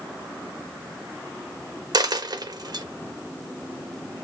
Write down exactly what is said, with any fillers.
(no speech)